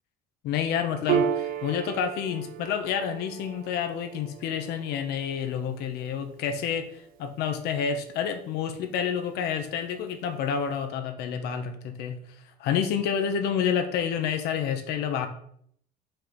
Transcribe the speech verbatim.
नहीं यार, मतलब मुझे तो काफ़ी मतलब यार हनी सिंह तो यार वो एक इंस्पिरेशन ही है नए लोगों के लिए। वो कैसे अपना उसने हेयर, अरे मोस्टली पहले लोगों का हेयर स्टाइल देखो कितना बड़ा बड़ा होता था, पहले बाल रखते थे। हनी सिंह की वजह से तो मुझे लगता है ये जो नए सारे हेयर स्टाइल अब आ